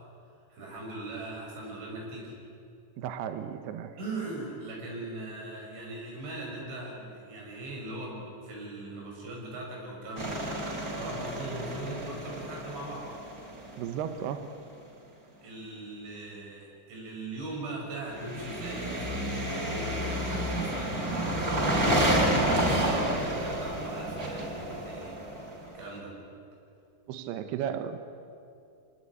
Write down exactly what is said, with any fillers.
احنا الحمد لله احسن من غيرنا كتير. ده حقيقي، تمام. لكن آه، يعني اجمالا انت يعني ايه اللي هو في النبطشيات بتاعتك او الكلام ده، بتعرف تظبط امورك اكتر من حد مع بعض. بالظبط، اه. ال- ال- اليوم بقى بتاعك بيمشي ازاي مثلا؟ يعني مثلا بتعمل ايه؟ بتتابع مع افلام، ايه الكلام ده؟ بص، هي كده